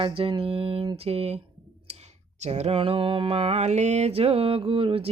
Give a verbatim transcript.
રાજની છે ચરણોમાં લેજો ગુરુજી